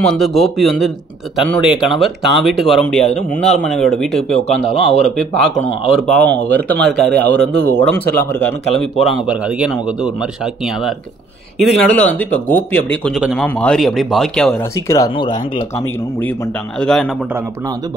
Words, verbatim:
வந்து கோபி வந்து தன்னுடைய கணவர் தான் வீட்டுக்கு வர முடியாதுன்னு முன்னாள் மனைவியோட வீட்டுக்கு போய் உட்காந்தாலும் அவரை போய் பார்க்கணும், அவர் பாவம் வருத்தமாக இருக்காரு, அவர் வந்து உடம்பு சரியில்லாமல் இருக்காருன்னு கிளம்பி போகிறாங்க பாருங்க. அதுக்கே நமக்கு வந்து ஒரு மாதிரி ஷாக்கிங்காக தான் இருக்குது. இதுக்கு நடுவில் வந்து இப்போ கோபி அப்படியே கொஞ்சம் கொஞ்சமாக மாறி அப்படியே பாக்கியாவை ரசிக்கிறாருன்னு ஒரு ஆங்கிளில் காமிக்கணும்னு முடிவு பண்ணிட்டாங்க. அதுக்காக என்ன பண்ணுறாங்க அப்படின்னா வந்து